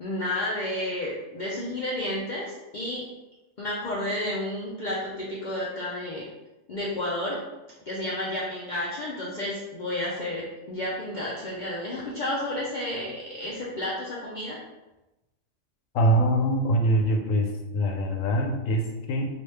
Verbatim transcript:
nada de, de esos ingredientes y me acordé de un plato típico de acá de, de Ecuador que se llama yapingacho, entonces voy a hacer yapingacho el día de hoy. ¿Has escuchado sobre ese, ese plato, esa comida? Ah, oye, oye, pues la verdad es que